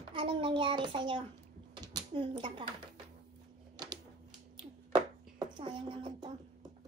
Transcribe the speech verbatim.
Anong nangyari sa'yo? Hmm, daka. Sayang naman to.